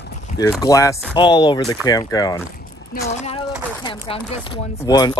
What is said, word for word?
There's glass all over the campground. No, not all over the campground, just one spot. One.